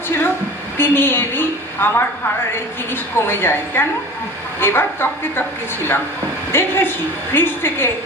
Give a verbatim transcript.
ছিল তিনি এলি আমার ভাড়ার এই জিনিস কমে যায় কেন? এবার তককে তককে ছিলাম, দেখেছি ফ্রিজ থেকে